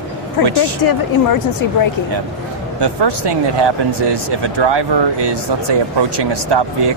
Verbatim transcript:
Predictive which, emergency braking. Yeah. The first thing that happens is if a driver is, let's say, approaching a stopped vehicle